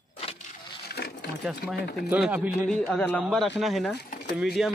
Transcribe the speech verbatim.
चश्मा है तो अभी अगर लंबा रखना है ना तो मीडियम